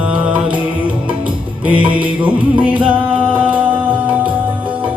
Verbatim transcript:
വേഗം നിതാ